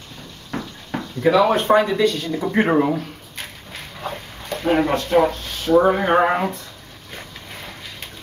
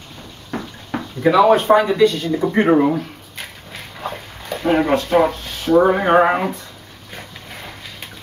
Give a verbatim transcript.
You can always find the dishes in the computer room. And if I start swirling around,